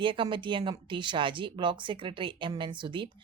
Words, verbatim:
area committee അംഗം T Shaji, block secretary M N Sudeep,